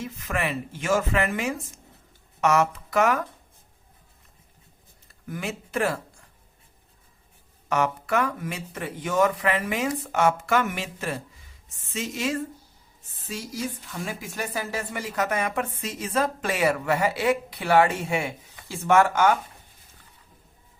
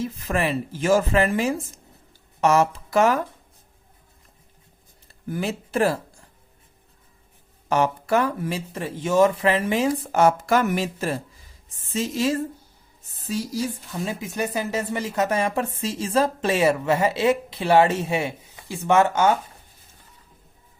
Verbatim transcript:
Friend, your friend means आपका मित्र, आपका मित्र, your friend means आपका मित्र। सी इज, सी इज हमने पिछले सेंटेंस में लिखा था यहाँ पर सी इज अ प्लेयर, वह एक खिलाड़ी है। इस बार आप